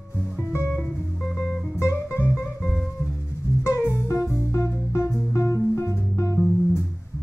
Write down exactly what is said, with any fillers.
(no speech)